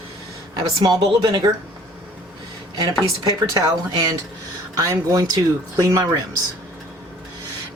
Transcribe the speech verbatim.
I have a small bowl of vinegar and a piece of paper towel, and I'm going to clean my rims.